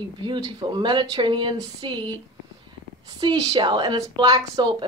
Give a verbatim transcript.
Beautiful Mediterranean Sea seashell, and it's black soap.